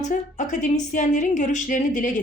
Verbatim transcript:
akademisyenlerin görüşlerini dile getirdi.